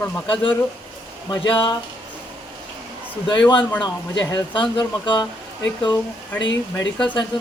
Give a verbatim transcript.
पण म्हाका जर म्हज्या सुदैवान म्हणा म्हज्या हेल्थान जर म्हाका एक आनी मेडिकल सायन्सान